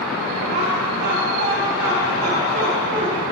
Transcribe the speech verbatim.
(no speech)